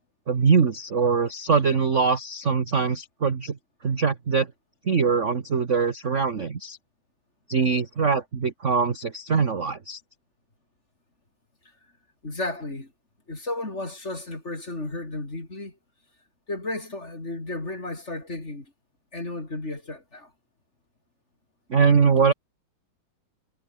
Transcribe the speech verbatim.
Abuse or sudden loss sometimes proje- project that fear onto their surroundings. The threat becomes externalized. Exactly. If someone once trusted a person who hurt them deeply, their brain, st- their, their brain might start thinking anyone could be a threat now. And what